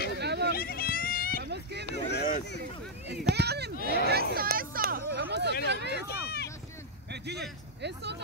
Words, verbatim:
Vamos, Kevin. Espérame. Eso, eso. Vamos otra vez. Eso.